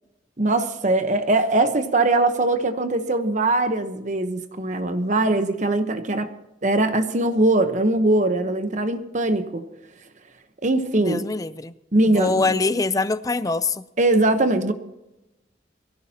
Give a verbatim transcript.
Nossa, é- é- essa história ela falou que aconteceu várias vezes com ela, várias, e que ela entra- que era, era assim, horror, era um horror, ela entrava em pânico. Deus Enfim, me livre. Vou minha, ali rezar meu Pai Nosso. exatamente.